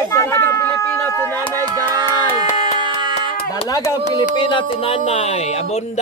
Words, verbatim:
Dalagang Pilipinas si nanay, guys. Dalagang Pilipinas si nanay. Abunda.